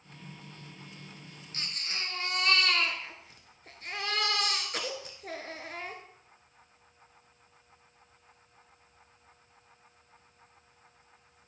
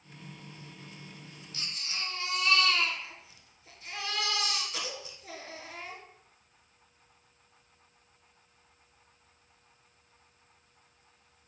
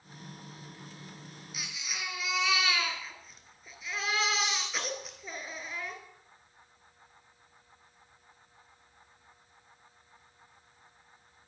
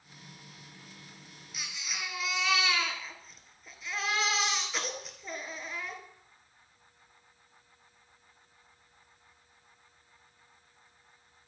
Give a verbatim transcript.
(no speech)